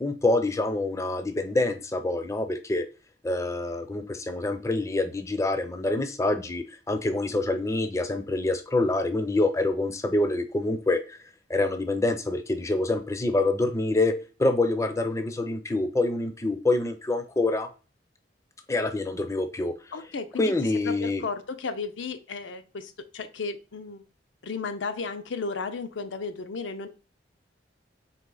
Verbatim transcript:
un po' diciamo una dipendenza poi, no, perché, ehm, comunque stiamo sempre lì a digitare, a mandare messaggi, anche con i social media, sempre lì a scrollare, quindi io ero consapevole che comunque era una dipendenza perché dicevo sempre: "Sì, vado a dormire, però voglio guardare un episodio in più, poi uno in più, poi uno in più ancora", e alla fine non dormivo più. Okay, quindi ti sei proprio Quindi accorto che avevi, ehm, questo cioè che, mhmm, rimandavi anche l'orario in cui andavi a dormire, non